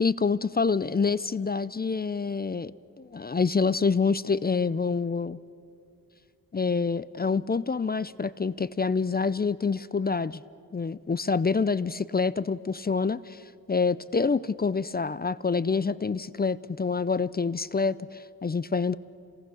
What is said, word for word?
E como tu falou, né? Nessa idade é, as relações vão, estre- é, vão, vão- é, é um ponto a mais para quem quer criar amizade e tem dificuldade, né? O saber andar de bicicleta proporciona é, tu ter o que conversar. A coleguinha já tem bicicleta, então agora eu tenho bicicleta, a gente vai andar.